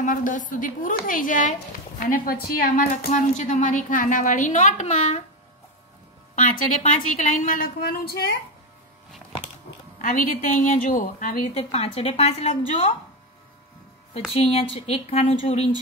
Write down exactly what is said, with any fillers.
તમારું દસ સુધી પૂરું થઈ જાય અને પછી આમાં લખવાનું છે તમારી ખાનાવાળી નોટમાં પાંચડે પાંચ એક લાઈનમાં લખવાનું છે। આવી રીતે અહીંયા જુઓ, આવી રીતે પાંચડે પાંચ લખજો, પછી અહીંયા એક ખાનું છોડીને